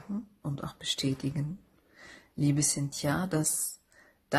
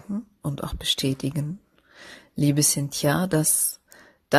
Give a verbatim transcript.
und auch bestätigen. Liebe Cynthia, dass